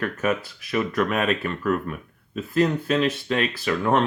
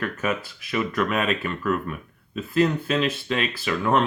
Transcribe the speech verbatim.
cuts showed dramatic improvement. The thin finished steaks are normally